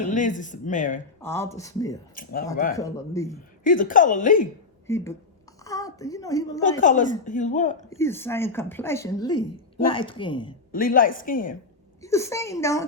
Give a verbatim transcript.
Lizzie married? Arthur Smith. All Arthur right. Color Lee. He's a color Lee. He, be, Arthur, you know, he was light. What color? He was what? He's the same complexion, Lee. What? Light skin. Lee light skin. You the same, don't